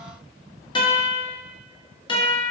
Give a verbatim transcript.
(no speech)